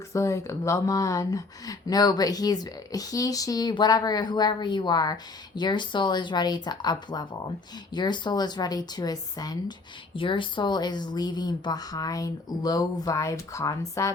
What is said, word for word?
looks like the man. No, but he's, he, she, whatever, whoever you are, your soul is ready to up level. Your soul is ready to ascend. Your soul is leaving behind low vibe concepts